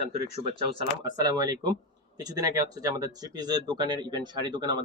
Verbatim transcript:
আন্তরিক শুভেচ্ছা ও সালাম। আসসালামু আলাইকুম। কিছুদিন আগে হচ্ছে যে আমাদের থ্রি পিসের দোকানের ইভেন্ট শাড়ি দোকান